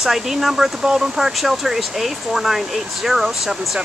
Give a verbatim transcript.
I D number at the Baldwin Park Shelter is A four nine eight zero seven seven.